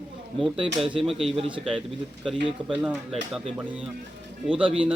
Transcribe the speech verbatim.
ਮੋਟੇ ਪੈਸੇ ਮੈਂ ਕਈ ਵਾਰੀ ਸ਼ਿਕਾਇਤ ਵੀ ਕਰੀ ਇੱਕ ਪਹਿਲਾਂ ਲਾਈਟਾਂ ਤੇ ਬਣੀਆਂ ਉਹਦਾ ਵੀ